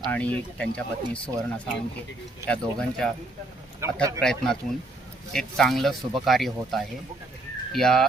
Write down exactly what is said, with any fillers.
आणि त्यांच्या पत्नी सुवर्णा साळुंखे या दोघांच्या अथक प्रयत्नातून एक चांगलं शुभकार्य होत आहे। या